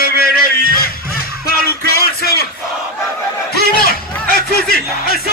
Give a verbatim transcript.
Paulo Cão, chama. Vamos, é fuzil, é